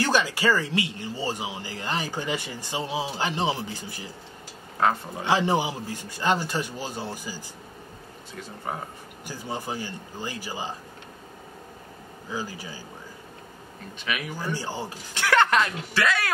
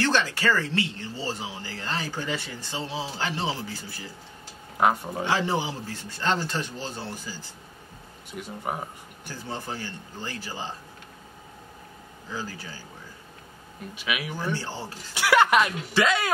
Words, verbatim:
You gotta carry me in Warzone, nigga. I ain't played that shit in so long. I know I'm gonna be some shit. I feel like I know I'm gonna be some shit. I haven't touched Warzone since season five. Since motherfucking late July, early January. January? I mean August. God damn.